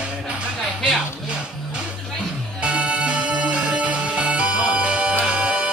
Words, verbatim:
(no speech)